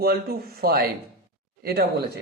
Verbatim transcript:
Equal to five এটা বলেছে।